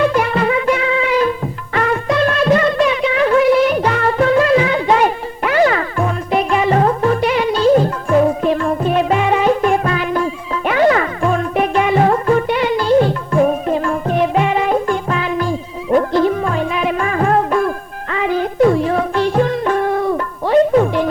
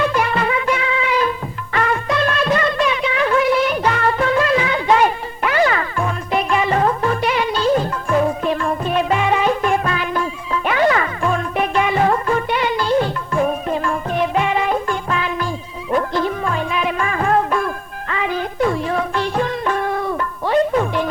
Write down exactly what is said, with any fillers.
ময়নার মা হবু, আরে তুইও কি শুনবু, ওই ফুটে